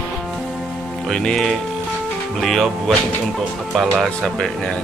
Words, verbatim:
Oh, ini beliau buat untuk kepala sapenya.